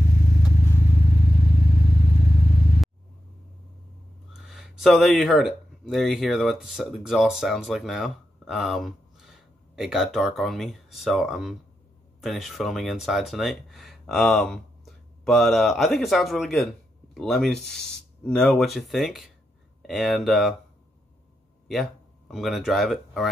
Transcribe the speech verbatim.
So there you heard it. There you hear what the exhaust sounds like now. Um, it got dark on me, so I'm finished filming inside tonight. Um, but uh, I think it sounds really good. Let me know what you think, and uh, yeah, I'm gonna drive it around.